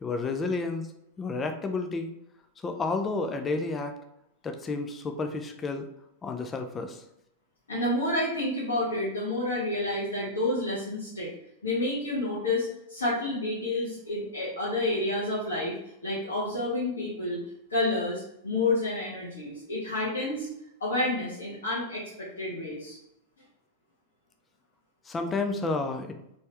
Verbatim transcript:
your resilience, your adaptability. So, although a daily act that seems superficial on the surface. And the more I think about it, the more I realize that those lessons stick. They make you notice subtle details in a- other areas of life, like observing people, colors, moods, and energies. It heightens awareness in unexpected ways. Sometimes uh, it